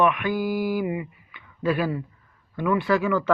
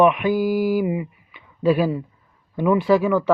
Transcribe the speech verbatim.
রহিম। দেখেন নুন সাকিন ও